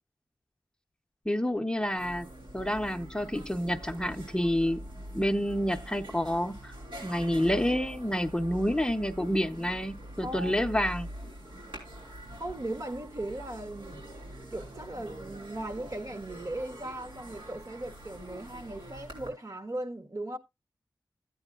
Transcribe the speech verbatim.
Ví dụ như là tớ đang làm cho thị trường Nhật chẳng hạn, thì bên Nhật hay có ngày nghỉ lễ, ngày của núi này, ngày của biển này, rồi tuần Ồ, lễ vàng. không, nếu mà như thế là kiểu chắc là ngoài những cái ngày nghỉ lễ ra xong rồi cậu sẽ được kiểu mười hai ngày phép mỗi tháng luôn đúng không?